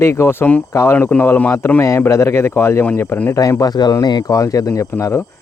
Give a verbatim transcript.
Party కోసం కావాలనుకున్న వాళ్ళు మాత్రమే బ్రదర్కి అయితే కాల్ చేయమని చెప్పారండి. టైంపాస్ కావాలని కాల్ చేద్దని చెప్తున్నారు.